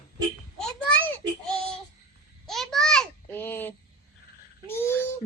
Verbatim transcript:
A ball. A. A ball. A. B.